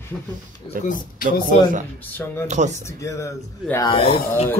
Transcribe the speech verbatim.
Because Khosa and Shangani mixed together. Yeah, uh,